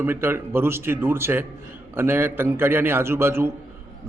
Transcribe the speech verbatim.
kilometre ભરૂચથી દૂર છે અને ટંકારિયાની આજુબાજુ